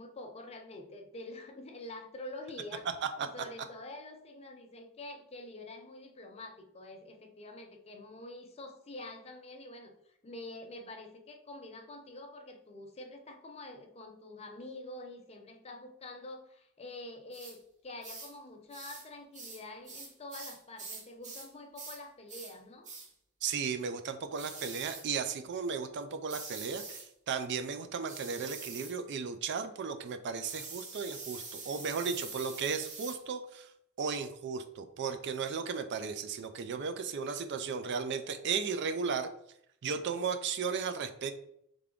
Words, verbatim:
muy poco realmente de la, de la astrología y sobre todo de los signos, dicen que, que Libra es muy diplomático, es efectivamente, que es muy social también y bueno, me, me parece que combina contigo porque tú siempre estás como en- con tus amigos y siempre estás buscando eh, eh, que haya como mucha tranquilidad en, en todas las partes. Te gustan muy poco las peleas, ¿no? Sí, me gustan poco las peleas y así como me gustan poco las peleas, también me gusta mantener el equilibrio y luchar por lo que me parece justo e injusto, o mejor dicho, por lo que es justo o injusto, porque no es lo que me parece, sino que yo veo que si una situación realmente es irregular, yo tomo acciones al respecto